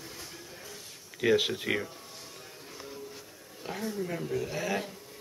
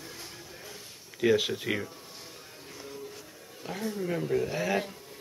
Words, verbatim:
Yes, it's you. I remember that.